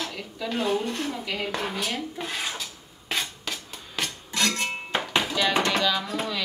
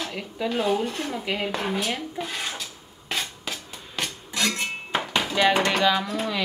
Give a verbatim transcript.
Esto es lo último, que es el pimiento. Le agregamos el